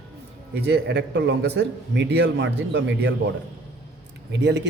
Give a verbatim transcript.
এই যে adductor লঙ্গাসের medial margin বা মিডিয়াল বর্ডার, মিডিয়ালি কি